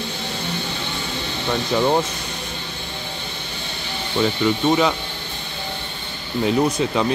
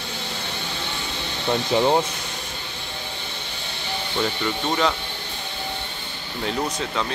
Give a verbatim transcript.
Cancha dos. Por estructura. Me luce también.